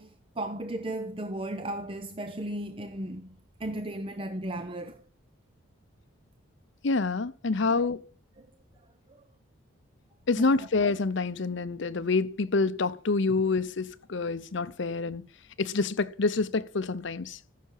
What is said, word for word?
competitive the world out is, especially in entertainment and glamour. Yeah, and how it's not fair sometimes, and then the, the way people talk to you is is uh, is not fair, and it's disrespect disrespectful sometimes.